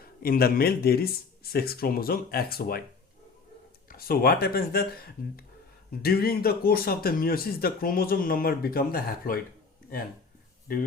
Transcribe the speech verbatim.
in the male there is sex chromosome X Y. So what happens that during the course of the meiosis, the chromosome number become the haploid, and